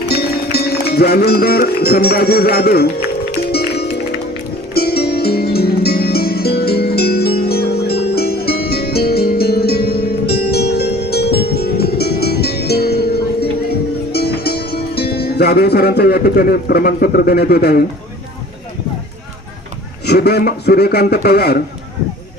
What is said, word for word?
जालिंदर संभाजी जाधव, जाधव सरांचं या ठिकाणी प्रमाणपत्र देण्यात येत आहे. शुभम सूर्यकांत पवार,